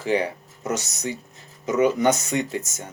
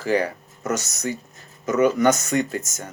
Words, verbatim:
просить, про, насититься,